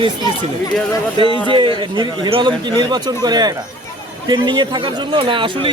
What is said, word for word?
স্ত্রী ছিলেন। এই যে হিরো আলম কি নির্বাচন করে ট্রেন্ডিংয়ে থাকার জন্য না আসলে